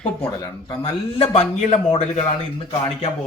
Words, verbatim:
Top മോഡലാണ്. നല്ല ഭംഗിയുള്ള മോഡലുകളാണ് ഇന്ന് കാണിക്കാൻ പോകുന്നത്.